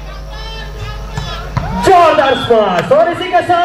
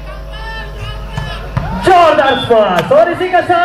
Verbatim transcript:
Jonas Moss. So,